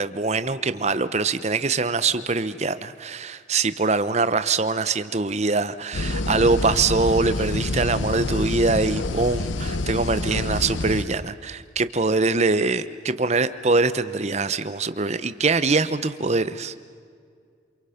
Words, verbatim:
bueno que malo, pero si tenés que ser una supervillana, si por alguna razón así en tu vida algo pasó, le perdiste al amor de tu vida y ¡pum! Te convertís en una supervillana, ¿qué poderes le, qué poner- poderes tendrías así como supervillana? ¿Y qué harías con tus poderes?